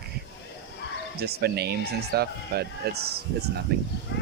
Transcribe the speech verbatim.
just for names and stuff, but it's it's nothing.